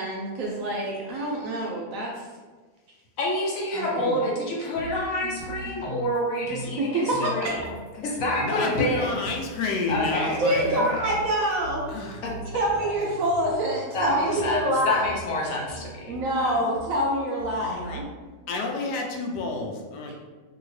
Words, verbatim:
Because, like, I don't know, that's... And you said you had a bowl of it. Did you put it on ice cream, or were you just eating it straight? Because that could have been... on ice cream. Okay. I know. Tell me you're full of it. That makes sense. That makes more sense to me. No, tell me you're lying. I only had two bowls.